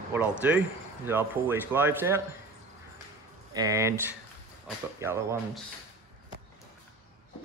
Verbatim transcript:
what I'll do is I'll pull these globes out, and I've got the other ones